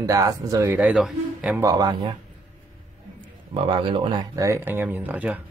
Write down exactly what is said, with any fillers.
Đá rời đây rồi, em bỏ vào nhé, bỏ vào cái lỗ này đấy, anh em nhìn rõ chưa?